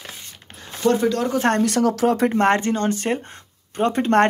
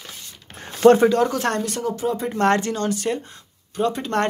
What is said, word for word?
Perfect. अर्को छ हामीसँग प्रॉफिट मार्जिन अन सेल। Profit margin